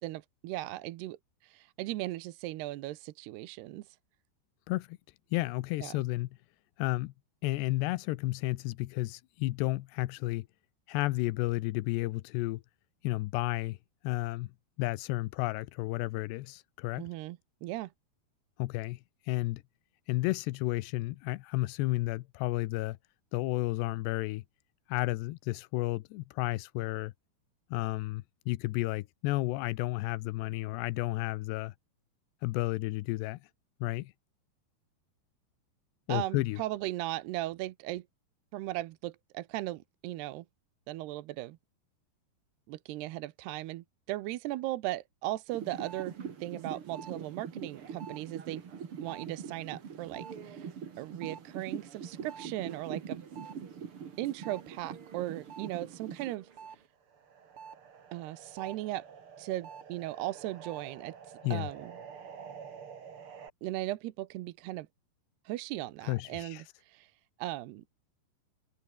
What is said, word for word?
then of yeah, I do I do manage to say no in those situations. Perfect. Yeah. Okay. Yeah. So then, um, and, and that circumstance is because you don't actually have the ability to be able to, you know, buy um, that certain product or whatever it is. Correct. Mhm. Yeah. Okay. And in this situation, I, I'm assuming that probably the the oils aren't very out of th- this world price where um, you could be like, no, well, I don't have the money or I don't have the ability to do that, right? Or Um, could you? Probably not. No, they I from what I've looked I've kind of, you know, done a little bit of looking ahead of time and they're reasonable, but also the other thing about multi-level marketing companies is they want you to sign up for like a reoccurring subscription or like a intro pack or, you know, some kind of uh signing up to, you know, also join. It's Yeah. um and I know people can be kind of pushy on that. Pushy. And Yes. um